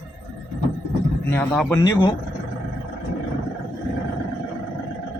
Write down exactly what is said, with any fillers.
आणि आता आपण निघू.